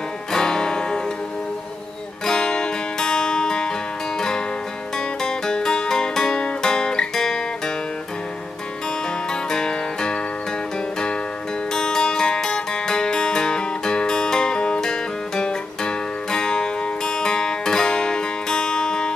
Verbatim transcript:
(no speech)